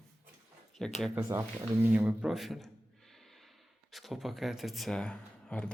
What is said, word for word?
Як я казав, алюмінієвий профіль. Склопакети – це